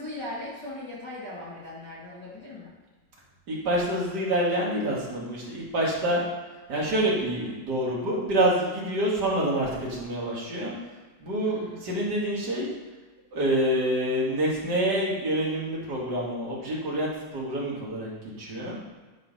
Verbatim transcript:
Hızlı ilerleyip sonra yatay devam edenlerden olabilir mi? İlk başta hızlı ilerleyen değil aslında bu işte. İlk başta yani şöyle bir doğru bu. Biraz gidiyor sonradan artık açılmaya başlıyor. Bu senin dediğin şey e, nesneye yönelimli programlama, Object Oriented Programming olarak geçiyor.